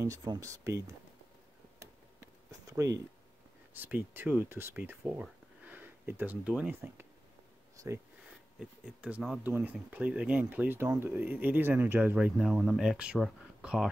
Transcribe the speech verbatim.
from speed three, speed two to speed four. It doesn't do anything. See, it, it does not do anything. Please, again, please don't. It, it is energized right now, and I'm extra cautious.